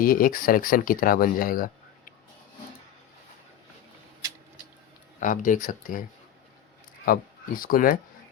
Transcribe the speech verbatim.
ये एक सिलेक्शन की तरह बन जाएगा, आप देख सकते हैं। अब इसको मैं